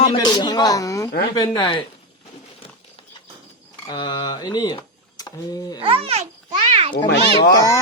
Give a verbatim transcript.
มันอยู่ข้างหลังนี่เป็นไหนเอ่อไอ้นี่อ่ะโอ้ my god